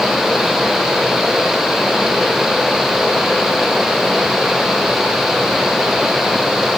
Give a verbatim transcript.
(no speech)